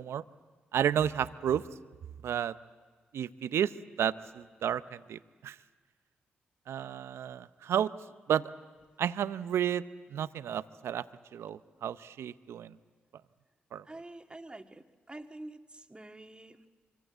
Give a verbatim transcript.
more. I don't know if you have proofs, but if it is, that's dark and deep. Uh, how? t- but I haven't read nothing of Sarah Fitzgerald. How's she doing? For, for I I like it. I think it's very